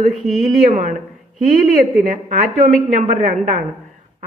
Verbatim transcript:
അത് ഹീലിയമാണ്. ഹീലിയത്തിന് atomic number രണ്ടാണ്.